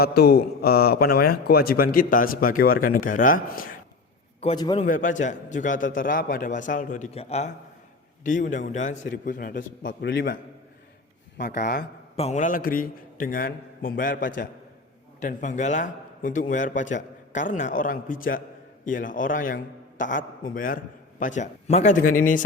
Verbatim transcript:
satu uh, apa namanya kewajiban kita sebagai warga negara. Kewajiban membayar pajak juga tertera pada pasal dua puluh tiga A di Undang-Undang seribu sembilan ratus empat puluh lima. Maka bangunlah negeri dengan membayar pajak, dan banggalah untuk membayar pajak, karena orang bijak ialah orang yang taat membayar pajak. Maka dengan ini